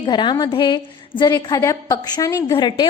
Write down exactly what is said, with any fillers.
घरामध्ये जर एखाद्या पक्षाने घरटे